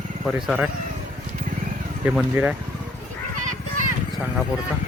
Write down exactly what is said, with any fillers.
परिसर आहे. हे मंदिर आहे सांगापूरचं.